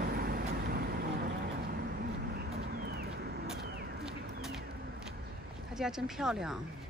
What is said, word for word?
他家真漂亮。